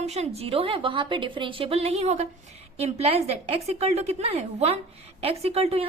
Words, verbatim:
Function zero है वहां पे डिफरेंशिएबल नहीं होगा। Implies that x equal to कितना है वन, एक्स इक्वल टू